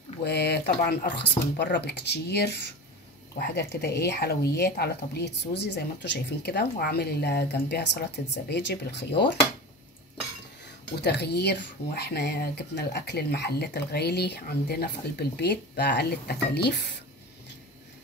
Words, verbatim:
وطبعا ارخص من بره بكتير، وحاجه كده ايه حلويات على طبليه سوزي زي ما انتم شايفين كده، وعامل جنبها سلطه زبادي بالخيار وتغيير. واحنا جبنا الاكل المحلات الغالي عندنا في قلب البيت باقل التكاليف.